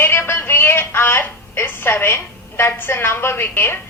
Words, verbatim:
Variable V A R is seven. That's the number we gave.